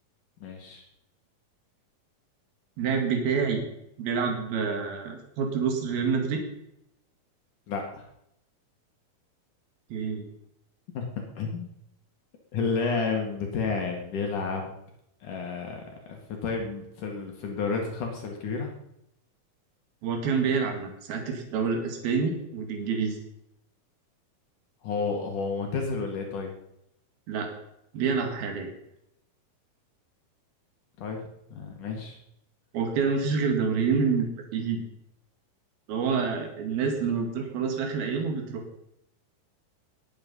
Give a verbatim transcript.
ماشي. اللاعب بتاعي بيلعب آه، في خط الوسط ريال مدريد. لا. اوكي. اللاعب بتاعي بيلعب آه في طيب في ال- في الدوريات الخمسة الكبيرة. هو كان بيلعب ساعات في الدوري الاسباني والانجليزي. هو هو معتزل ولا ايه طيب؟ لا، بيلعب حاليا. طيب آه ماشي. هو كده مفيش غير دوريين متبقيين. هو الناس لما بتروح خلاص في اخر ايامهم بتروح.